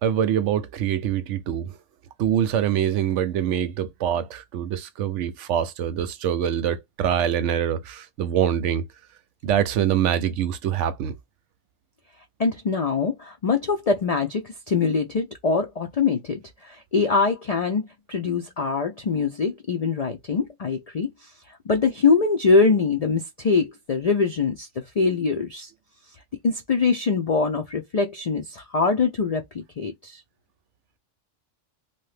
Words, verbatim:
I worry about creativity too. Tools are amazing, but they make the path to discovery faster. The struggle, the trial and error, the wandering. That's when the magic used to happen. And now, much of that magic is stimulated or automated. A I can produce art, music, even writing, I agree. But the human journey, the mistakes, the revisions, the failures, the inspiration born of reflection is harder to replicate.